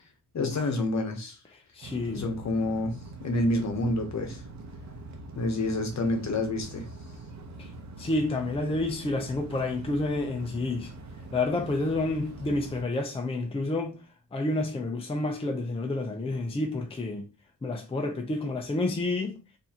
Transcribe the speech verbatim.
Esas también son buenas. Sí. Son como en el mismo mundo, pues. No sé si esas también te las viste. Sí, también las he visto y las tengo por ahí incluso en, en C Ds. La verdad, pues esas son de mis preferidas también. Incluso hay unas que me gustan más que las del Señor de los Anillos en sí, porque me las puedo repetir como las tengo en C D.